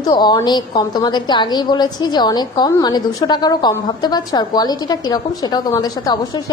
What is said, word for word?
তো অনেক কম, তোমাদেরকে আগেই বলেছি যে অনেক কম, মানে দুশো টাকারও কম, ভাবতে পারছো। আর কোয়ালিটিটা কিরকম সেটাও তোমাদের সাথে অবশ্যই